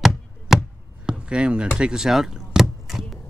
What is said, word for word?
Okay, I'm going to take this out.